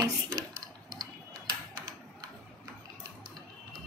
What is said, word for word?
इसलिए।